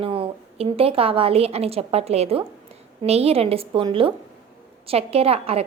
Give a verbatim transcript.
నేను ఇంతే కావాలి అని చెప్పట్లేదు. నెయ్యి రెండు స్పూన్లు, చక్కెర అర